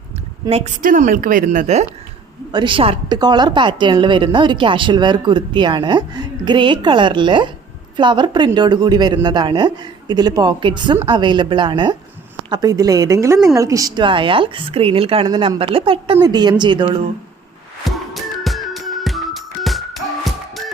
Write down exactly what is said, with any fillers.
Next നമ്മൾക്ക് വരുന്നത് ഒരു ഷർട്ട് കോളർ പാറ്റേണിൽ വരുന്ന ഒരു കാഷ്വൽ വെയർ കുർത്തിയാണ്. ഗ്രേ കളറിൽ ഫ്ലവർ പ്രിൻ്റോട് കൂടി വരുന്നതാണ്. ഇതിൽ പോക്കറ്റ്സും അവൈലബിൾ ആണ്. അപ്പോൾ ഇതിലേതെങ്കിലും നിങ്ങൾക്ക് ഇഷ്ടമായാൽ സ്ക്രീനിൽ കാണുന്ന നമ്പറിൽ പെട്ടെന്ന് ഡി എം ചെയ്തോളൂ.